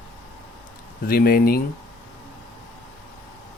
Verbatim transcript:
remaining